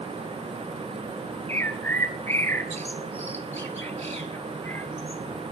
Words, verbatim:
(no speech)